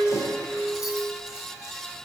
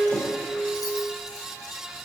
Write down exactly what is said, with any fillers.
(no speech)